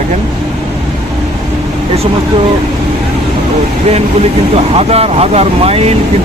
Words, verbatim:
দেখেন এই সমস্ত ট্রেনগুলি কিন্তু হাজার হাজার মাইল